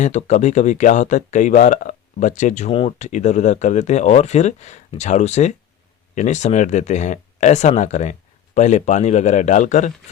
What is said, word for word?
हैं तो कभी कभी क्या होता है, कई बार बच्चे झूठ इधर उधर कर देते हैं और फिर झाड़ू से यानी समेट देते हैं। ऐसा ना करें, पहले पानी वगैरह डालकर